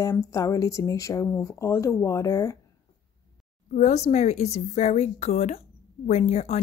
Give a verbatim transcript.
them thoroughly to make sure I remove all the water. Rosemary is very good when you're on